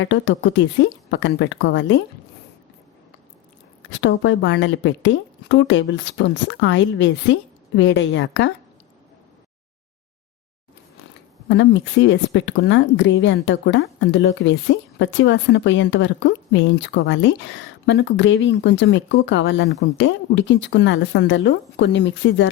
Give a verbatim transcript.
Potato తొక్కు తీసి పక్కన పెట్టుకోవాలి. స్టవ్ పై బాణలి పెట్టి టూ టేబుల్ స్పూన్స్ ఆయిల్ వేసి వేడయ్యాక మనం మిక్సీ వేసి పెట్టుకున్న గ్రేవీ అంతా కూడా అందులోకి వేసి పచ్చివాసన పోయేంత వరకు వేయించుకోవాలి. మనకు గ్రేవీ ఇంకొంచెం ఎక్కువ కావాలనుకుంటే ఉడికించుకున్న అలసందలు కొన్ని మిక్సీ జార్